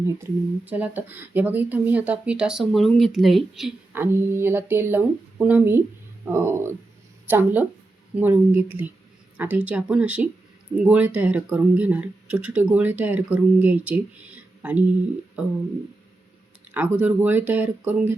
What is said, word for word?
मैत्रिणींनो. चला तर हे बघा, इथं मी आता पीठ असं मळून घेतलं आहे आणि याला तेल लावून पुन्हा मी चांगलं मळून घेतले. आता याचे आपण असे गोळे तयार करून घेणार. छोटे छोटे गोळे तयार करून घ्यायचे आणि अगोदर गोळे तयार करून घेत